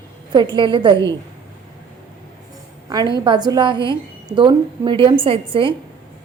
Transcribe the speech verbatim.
फेटलेले दही आणि बाजूला आहे दोन मीडियम साईजचे